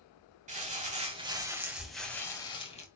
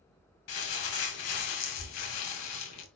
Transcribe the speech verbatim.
(no speech)